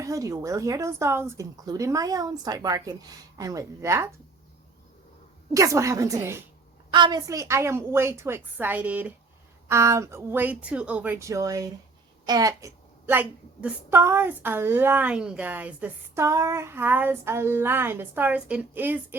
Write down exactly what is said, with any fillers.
you will hear those dogs, including my own, start barking. And with that, guess what happened today? Obviously, I am way too excited, um, way too overjoyed, and like the stars align, guys. The star has aligned. The stars in is